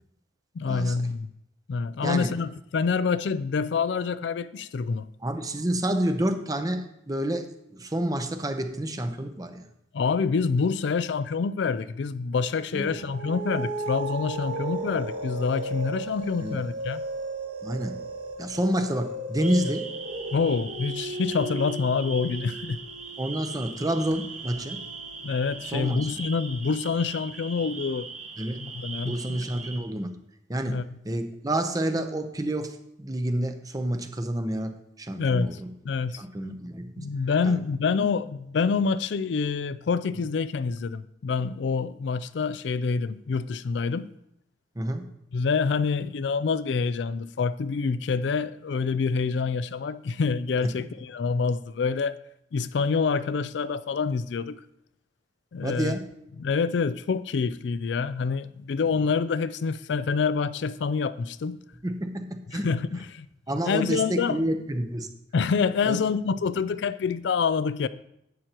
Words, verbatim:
Aynen. Galatasaray. Evet. Ama Yani mesela Fenerbahçe defalarca kaybetmiştir bunu. abi sizin sadece dört tane böyle son maçta kaybettiğiniz şampiyonluk var ya. Abi biz Bursa'ya şampiyonluk verdik. Biz Başakşehir'e şampiyonluk verdik. Trabzon'a şampiyonluk verdik. Biz daha kimlere şampiyonluk verdik ya? Aynen. Ya son maçta bak Denizli. Oo, hiç hiç hatırlatma abi o günü. Ondan sonra Trabzon maçı. Evet, Son şey maç. Bursa'nın Bursa'nın şampiyonu olduğu Evet. dönem. Bursa'nın şampiyon olduğu maç. Yani Evet. e, Galatasaray'da o playoff liginde son maçı kazanamayarak şampiyon Evet. oldu. Evet. Şampiyonluk kaybetmiş. Yani Ben ben o ben o maçı e, Portekiz'deyken izledim. Ben o maçta şeydeydim, yurt dışındaydım. hı hı. Ve hani inanılmaz bir heyecandı. Farklı bir ülkede öyle bir heyecan yaşamak gerçekten inanılmazdı. Böyle İspanyol arkadaşlarla falan izliyorduk. Hadi Ee, ya. evet evet çok keyifliydi ya. Hani bir de onları da hepsini Fe- Fenerbahçe fanı yapmıştım. Ama En o destek sonunda kabul etmedi diyorsun. evet, en son oturduk hep birlikte ağladık ya.